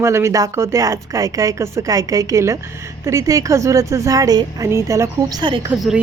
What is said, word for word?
मला मी दाखवते आज काय काय कसं काय काय केलं. तर इथे एक खजुराचं झाड आहे आणि त्याला खूप सारे खजुरे